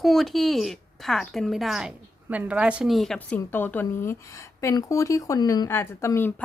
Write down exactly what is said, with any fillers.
คู่ที่ขาดกันไม่ได้เหมือนราชินีกับสิงโตตัวนี้เป็นคู่ที่คนนึงอาจจะต้องมี